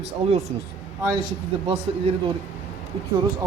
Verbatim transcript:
alıyorsunuz. Aynı şekilde bası ileri doğru itiyoruz.